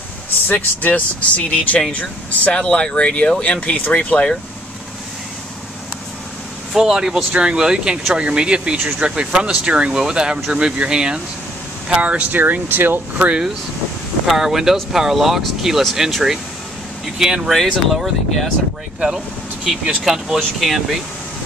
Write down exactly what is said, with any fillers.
six disc C D changer, satellite radio, M P three player, full audible steering wheel. You can control your media features directly from the steering wheel without having to remove your hands. Power steering, tilt, cruise, power windows, power locks, keyless entry. You can raise and lower the gas and brake pedal to keep you as comfortable as you can be.